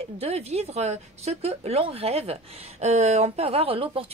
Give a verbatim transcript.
de vivre ce que l'on rêve. Euh, on peut avoir l'opportunité